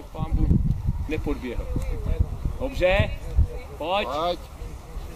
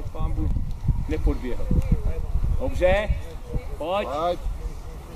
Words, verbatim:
Pán Bůh nepodběhl. Dobře, pojď.